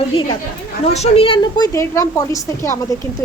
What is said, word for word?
নশো নিরানব্বই দেড় গ্রাম পলিশ থেকে আমাদের কিন্তু